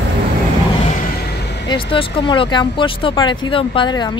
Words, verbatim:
Esto es como lo que han puesto parecido en Padre Damián.